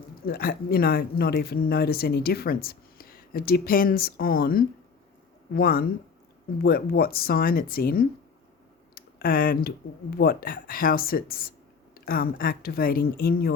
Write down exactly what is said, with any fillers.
you know, not even notice any difference. It depends on, one, what, what sign it's in and what house it's um, activating in your